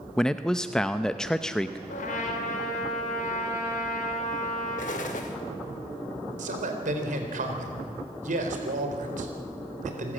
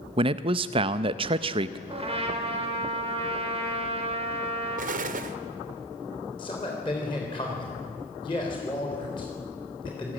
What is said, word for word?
When it was found that treachery Sabe Bellingham Common? Yes, Walgreens. At the